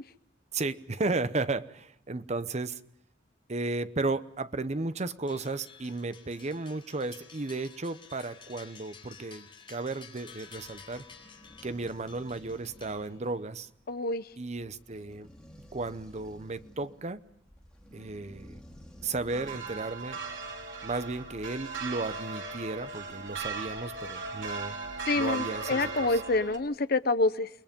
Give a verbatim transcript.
Sí. Entonces, eh, pero aprendí muchas cosas y me pegué mucho a esto. Y de hecho, para cuando, porque cabe de, de resaltar que mi hermano el mayor estaba en drogas Uy, y este, cuando me toca eh, saber, enterarme, más bien que él lo admitiera, porque lo sabíamos, pero no, sí, no un había esa era como situación. eso, ¿no? Un secreto a voces.